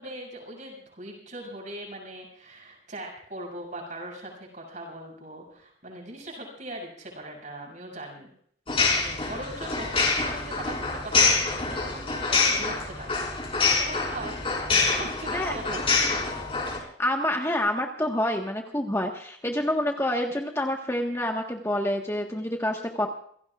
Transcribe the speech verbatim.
যে ওই যে ধৈর্য ধরে মানে চ্যাট করব বা কারোর সাথে কথা বলবো, মানে জিনিসটা সত্যি আর ইচ্ছে করে না, আমিও জানি। মানে বরঞ্চ নতুন কারোর সাথে হঠাৎ করে কথা বলতে গেলে একটু বিরক্ত লাগে। তোমার কি হয়? কষ্ট হ্যাঁ লাগে না? আমার হ্যাঁ, আমার তো হয় মানে খুব হয়। এজন্য মনে ক এর জন্য তো আমার ফ্রেন্ডরা আমাকে বলে যে, "তুমি যদি কারো সাথে ক"